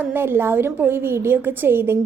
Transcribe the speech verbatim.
അന്ന് എല്ലാവരും പോയി വീഡിയോ ഒക്കെ ചെയ്തെങ്കിൽ